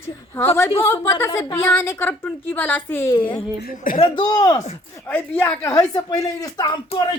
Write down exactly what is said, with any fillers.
हम बहुत पता से बियाह ने करब टुनकी वाला से। अरे दोस्त ए बियाह के है से पहले रिश्ता हम तोड़े